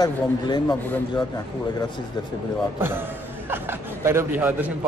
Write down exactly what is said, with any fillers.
Tak vomdlím a budeme dělat nějakou legraci s defibrilátorem. Tak dobrý, hele, držím